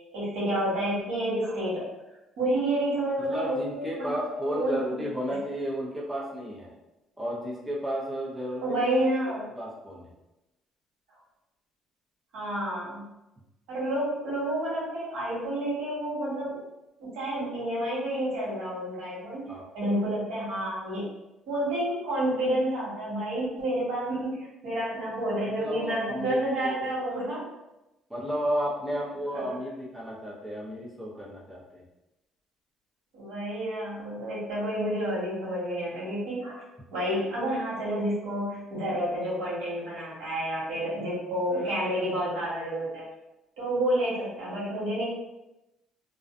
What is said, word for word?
इससे क्या होता है कि एक स्टेट मुझे ये नहीं समझ आता मतलब लोगों जिनके को पास मतलब फ़ोन फ़ोन ज़रूरी होना जैसे चाहिए, उनके पास नहीं है और जिसके पास ज़रूरी नहीं वही है, ना उनके पास फ़ोन है। हाँ, और लोग लोगों को लगता है आईफ़ोन लेके वो मतलब चाहे ईएमआई पे ही चल रहा हो उनका आईफ़ोन, हाँ, बट उनको लगता है हाँ, ये बोलते हैं कि कॉन्फिडेंस आता है भाई मेरे पास मेरा अपना फ़ोन है जो कि मतलब दस अपने दस हज़ार का होगा। मतलब वो अपने आप को मतलब अमीर दिखाना चाहते हैं, अमीरी शो करना चाहते हैं। वही ना मतलब इसका कोई मुझे लॉजिक समझ में नहीं आता क्योंकि भाई अगर हाँ चलो जिसको जरूरत है जो कंटेंट बनाता है या फिर जिसको कैमरे की बहुत ज्यादा जरूरत है तो वो ले सकता है बट मुझे नहीं